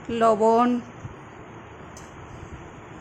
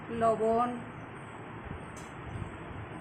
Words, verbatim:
লবণ,